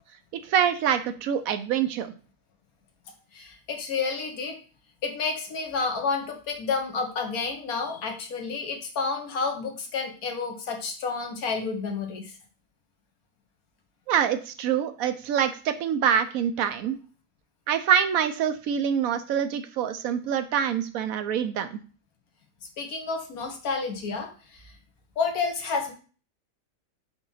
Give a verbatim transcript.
It felt like a true adventure. It really did. It makes me wa- want to pick them up again now, actually. It's found how books can evoke such strong childhood memories. Yeah, it's true. It's like stepping back in time. I find myself feeling nostalgic for simpler times when I read them. Speaking of nostalgia, what else has